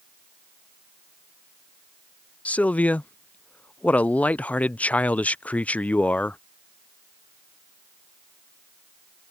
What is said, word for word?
Sylvia, what a light-hearted, childish creature you are.